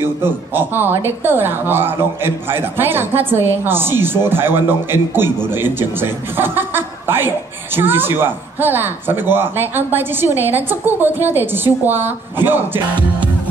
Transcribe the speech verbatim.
丢倒哦，哦，绿岛啦，我拢演歹人，歹人较侪吼。细说台湾拢演鬼，无就演精神。来，唱一首啊。好啦。什么歌啊？来安排一首呢，咱足久无听到一首歌。向前。